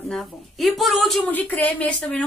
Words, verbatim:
na Avon. E por último, de creme, esse também não